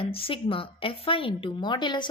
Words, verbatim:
and sigma fi into modulus